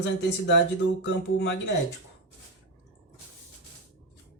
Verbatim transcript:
a intensidade do campo magnético.